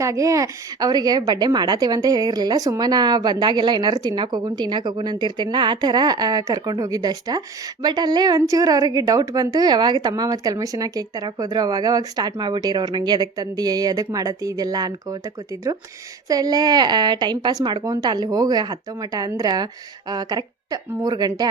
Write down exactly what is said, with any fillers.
ಕರೆಕ್ಟಾಗಿ ಅವರಿಗೆ ಬರ್ಡೇ ಮಾಡತ್ತೇವೆ ಅಂತ ಹೇಳಿರಲಿಲ್ಲ. ಸುಮ್ಮನೆ ಬಂದಾಗೆಲ್ಲ ಏನಾರು ತಿನ್ನಕ್ಕೆ ಹೋಗುನ್ ತಿನ್ನಕ್ಕೆ ಹೋಗುನ್ ಅಂತಿರ್ತೀನಲ್ಲ, ಆ ಥರ ಕರ್ಕೊಂಡು ಹೋಗಿದ್ದಷ್ಟ. ಬಟ್ ಅಲ್ಲೇ ಒಂಚೂರು ಅವ್ರಿಗೆ ಡೌಟ್ ಬಂತು. ಯಾವಾಗ ತಮ್ಮ ಮತ್ತು ಕಲ್ಮೇಶನ ಕೇಕ್ ತರಕ್ಕೆ ಹೋದ್ರು ಅವಾಗ ಅವಾಗ ಸ್ಟಾರ್ಟ್ ಮಾಡಿಬಿಟ್ಟಿರೋರು ನನಗೆ ಅದಕ್ಕೆ ತಂದು ಅದಕ್ಕೆ ಮಾಡತ್ತಿ ಇದೆಲ್ಲ ಅನ್ಕೋತ ಕೂತಿದ್ರು. ಸೊ ಇಲ್ಲೇ ಟೈಮ್ ಪಾಸ್ ಮಾಡ್ಕೊತ ಅಲ್ಲಿ ಹೋಗಿ ಹತ್ತೋ ಮಟ ಅಂದ್ರೆ ಕರೆಕ್ಟ್ ಮೂರು ಗಂಟೆ